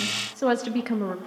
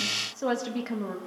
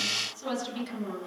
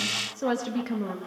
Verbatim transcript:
so as to become a reporter.